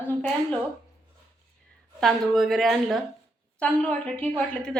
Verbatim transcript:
अजून काय आणलं, तांदूळ वगैरे आणलं. चांगलं वाटलं, ठीक वाटलं. तिथं